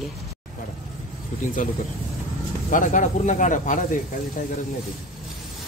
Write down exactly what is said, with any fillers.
काढा, शूटिंग चालू कर. काढा काढा पूर्ण काढा, फाडा ते काही काय गरज नाही ते.